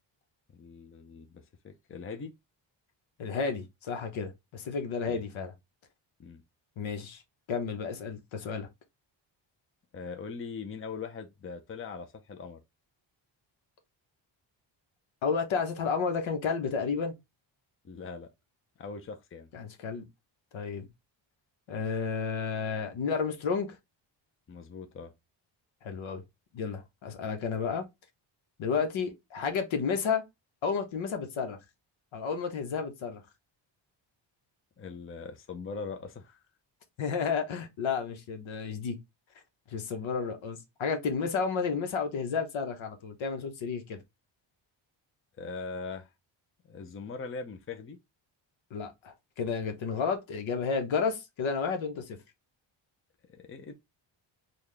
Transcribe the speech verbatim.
ال- الباسيفيك الهادي. الهادي صح كده، باسيفيك ده الهادي مم. فعلا. مم. ماشي كمل بقى، اسأل انت سؤالك. آه، قول لي مين أول واحد طلع على سطح القمر؟ اول ما طلع سطح القمر ده كان كلب تقريبا. لا لا، أول شخص يعني. كانش كلب. طيب آه... نيل ارمسترونج. مظبوط اه. حلو قوي. يلا اسألك انا بقى. دلوقتي حاجة بتلمسها، اول ما بتلمسها بتصرخ، او اول ما تهزها بتصرخ. ال- الصبارة الرقاصة. لا مش ده- مش دي. مش السبورة الرقاصة. حاجة بتلمسها أول ما تلمسها أو تهزها بتصرخ على طول، تعمل صوت صريخ كده. آه، الزمارة اللي هي بمنفاخ دي. لا كده جبتين غلط، الإجابة هي الجرس. كده أنا واحد وأنت صفر. إيه-